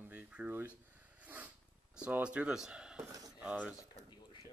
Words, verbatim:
the pre-release. So let's do this. Uh, there's